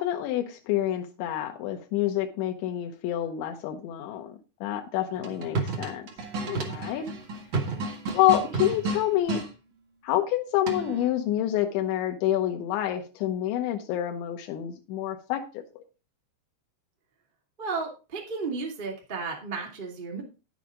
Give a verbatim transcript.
Definitely experienced that with music making you feel less alone. That definitely makes sense. Okay. Well, can you tell me how can someone use music in their daily life to manage their emotions more effectively? Well, picking music that matches your